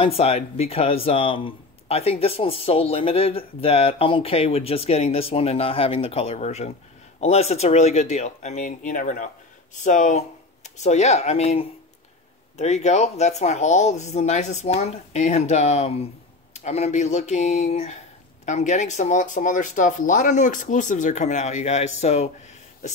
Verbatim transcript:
Inside, because um, I think this one's so limited that I'm okay with just getting this one and not having the color version. Unless it's a really good deal. I mean, you never know. So, so yeah, I mean, there you go. That's my haul. This is the nicest one. And um, I'm going to be looking... I'm getting some, some other stuff. A lot of new exclusives are coming out, you guys. So...